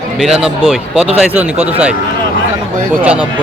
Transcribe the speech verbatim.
বিরানব্বই। কত চাইছো নি? কত চাই? পঁচানব্বই।